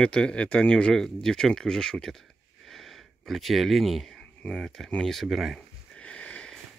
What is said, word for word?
Это, это они уже, девчонки уже шутят. Плетей оленей, но это мы не собираем.